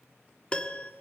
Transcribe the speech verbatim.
(no speech)